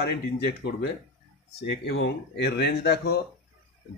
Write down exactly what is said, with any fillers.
current inject করবে এবং এর রেঞ্জ দেখো